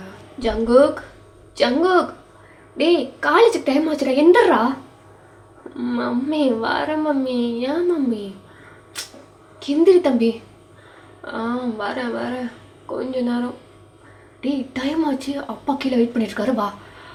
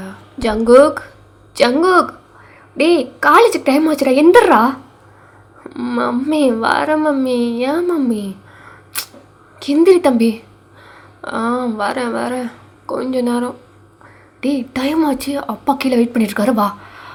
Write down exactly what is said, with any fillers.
Jungkook Jungkook டேய் காலேஜுக்கு time ஆச்சுடா எந்திரா. Mummy வர மம்மி. ஏன் மம்மி? எந்திரி தம்பி. ஆ வரேன் வரேன் கொஞ்ச நேரம். டேய் டைம் ஆச்சு, அப்பா கீழே வெயிட் பண்ணிட்டுருக்காரு, வா.